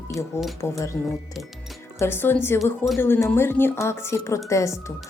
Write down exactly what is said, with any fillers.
його повернути. Херсонці виходили на мирні акції протесту,